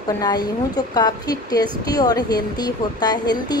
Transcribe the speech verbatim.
बनाई हूँ जो काफ़ी टेस्टी और हेल्दी होता है। हेल्दी